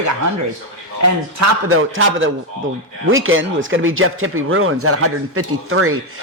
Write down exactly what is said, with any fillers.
a hundred. And top of the top of the, the weekend was going to be Jeff Tippy Ruins at one hundred fifty-three.